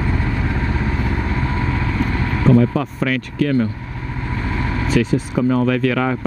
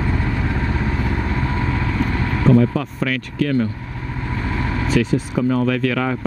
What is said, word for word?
Calma aí pra frente aqui, meu. Não sei se esse caminhão vai virar